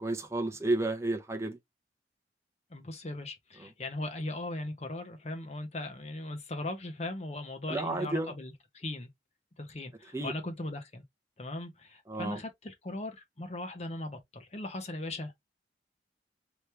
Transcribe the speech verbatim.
كويس خالص، إيه بقى هي الحاجة دي؟ بُص يا باشا، آه. يعني هو هي آه يعني قرار فاهم، هو أنت يعني ما تستغربش فاهم، هو موضوع لأ إيه، ليه عادي علاقة آه. بالتدخين، التدخين، هو تدخين. أنا كنت مُدخِّن تمام، فأنا آه. خدت القرار مرّة واحدة إن أنا أبطّل، إيه اللي حصل يا باشا؟